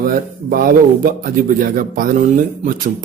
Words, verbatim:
அவர் பாவ உப அதிபதியாக பதினொன்று மற்றும்